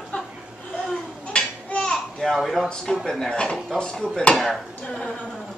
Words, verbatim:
Yeah, we don't scoop in there. Don't scoop in there.